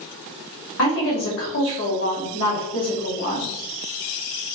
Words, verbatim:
I think it is a cultural one, not a physical one.